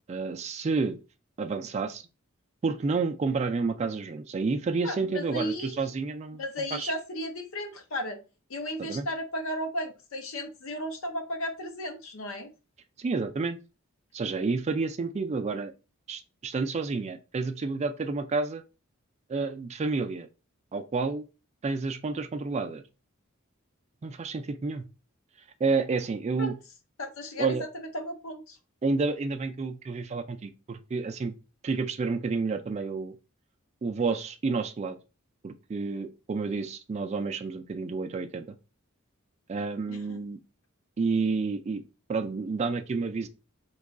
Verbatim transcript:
Uh, se avançasse, por que não comprarem uma casa juntos? Aí faria Ah, sentido. mas Agora, tu aí, sozinha não, mas não aí faz. já seria diferente, repara. Eu, em vez de Exatamente. estar a pagar ao banco seiscentos euros, estava a pagar trezentos, não é? Sim, exatamente. Ou seja, aí faria sentido. Agora, est- estando sozinha, tens a possibilidade de ter uma casa, uh, de família, ao qual tens as contas controladas. Não faz sentido nenhum. É, é assim, Pronto, eu, estás a chegar olha, exatamente ao meu ponto. ainda, ainda bem que eu, que eu vim falar contigo, porque assim fica a perceber um bocadinho melhor também o, o vosso e nosso lado, porque, como eu disse, nós homens somos um bocadinho do oito ao oitenta. Um, e, e pronto, dá-me aqui uma, vis-